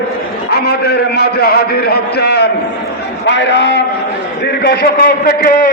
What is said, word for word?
আমাদের মাঝে হাজির হচ্ছেন ভাইরা দীর্ঘ শতক থেকে